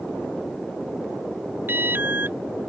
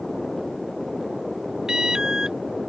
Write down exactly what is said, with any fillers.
(no speech)